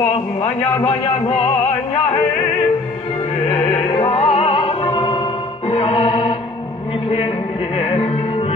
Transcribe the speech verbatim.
暖呀暖呀暖呀嘿，雪呀飘一片片。